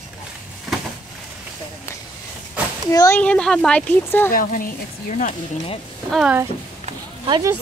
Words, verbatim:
You're letting him have my pizza? Well, honey, it's you're not eating it. Uh, I just